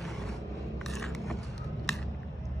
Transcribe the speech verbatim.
(no speech)